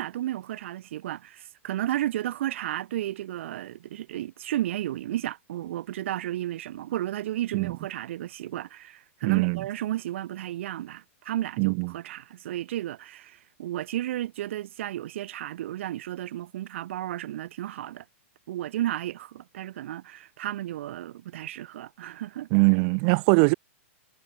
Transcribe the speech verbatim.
都没有喝茶的习惯，可能他是觉得喝茶对这个睡眠有影响，我我不知道是因为什么，或者说他就一直没有喝茶这个习惯，可能每个人生活习惯不太一样吧。他们俩就不喝茶，所以这个我其实觉得像有些茶，比如像你说的什么红茶包啊什么的，挺好的。我经常也喝，但是可能他们就不太适合。嗯，那或者是。